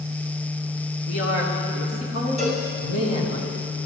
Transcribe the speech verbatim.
We are, what does he call it? Manhunt.